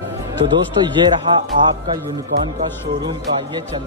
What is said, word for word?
तो दोस्तों ये रहा आपका यूनिकॉर्न का शोरूम का ये चल